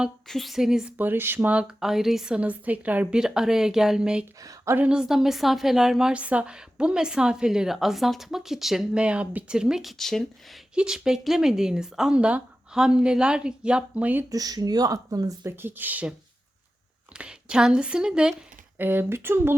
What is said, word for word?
küsseniz barışmak, ayrıysanız tekrar bir araya gelmek, aranızda mesafeler varsa bu mesafeleri azaltmak için veya bitirmek için hiç beklemediğiniz anda hamleler yapmayı düşünüyor aklınızdaki kişi. Kendisini de e, bütün bunlar